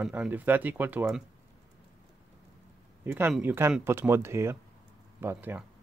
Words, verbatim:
and if that equal to one, you can you can put mod here, but yeah.